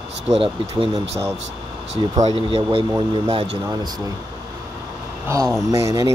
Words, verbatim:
split up between themselves. So you're probably going to get way more than you imagine, honestly. Oh, man. Anyway.